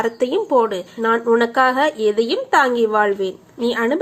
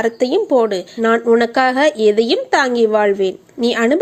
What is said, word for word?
வார்த்தையும் போடு. நான் உனக்காக எதையும் தாங்கி வாழ்வேன். நீ அனு